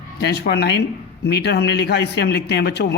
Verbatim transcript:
ten power nine metre हमने लिखा, इससे हम लिखते हैं बच्चों